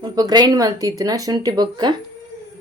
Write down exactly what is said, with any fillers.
ಸ್ವಲ್ಪ ಗ್ರೈಂಡ್ ಮಾಡ್ತಿತ್ತು ನಾ ಶುಂಠಿ ಬೊಕ್ಕ